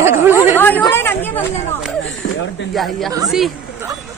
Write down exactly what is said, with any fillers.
See.